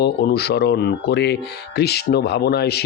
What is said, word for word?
অনুসরণ করে কৃষ্ণ ভাবনায়